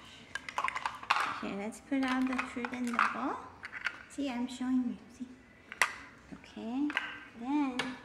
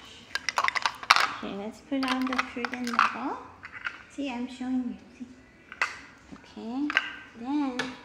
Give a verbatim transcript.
Okay, let's put on the fruit and nibble. See, I'm showing you. See? Okay, then